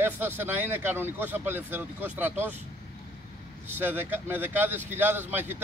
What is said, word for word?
Έφτασε να είναι κανονικός απελευθερωτικός στρατός σε δεκα... με δεκάδες χιλιάδες μαχητές.